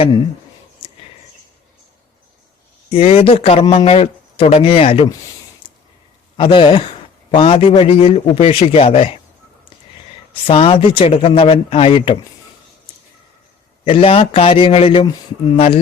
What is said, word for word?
ഏത് കർമ്മങ്ങൾ തുടങ്ങിയാലും അത് പാതി വഴിയിൽ ഉപേക്ഷിക്കാതെ സാധിച്ചെടുക്കുന്നവൻ ആയിട്ടും എല്ലാ കാര്യങ്ങളിലും നല്ല